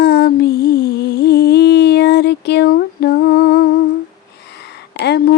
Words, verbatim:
আমি আর কেউ নয় এমন